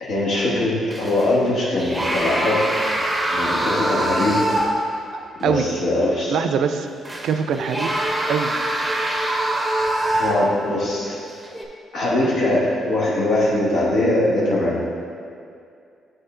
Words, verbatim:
هي مش فكرة هو ألدريتش كان كلاعب كافو كان حريف قوي. بس ألدريتش لحظة بس، كافو كان حريف قوي. هو بص حريف كواحد لواحد متعدية ده كمان